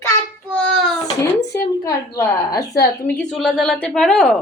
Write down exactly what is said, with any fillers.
কাটবো। সিম সিম কাটবা? আচ্ছা, তুমি কি চুলা জ্বালাতে পারো?